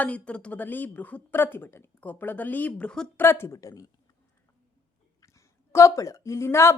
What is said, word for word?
ನೇತೃತ್ವದಲ್ಲಿ ಬೃಹತ್ ಪ್ರತಿಭಟನೆ. ಕೊಪ್ಪಳದಲ್ಲಿ ಬೃಹತ್ ಪ್ರತಿಭಟನೆ. ಕೊಪ್ಪಳ ಇಲ್ಲಿನ